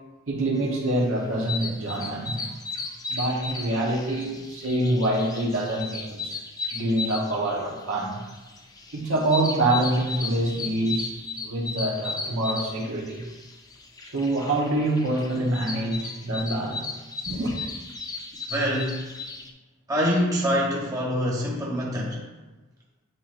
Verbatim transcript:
It limits their uh, present enjoyment. But in reality, saving wisely doesn't mean giving up our fun. It's about balancing today's needs with that uh, tomorrow's security. So, how do you personally manage that balance? Well, I try to follow a simple method.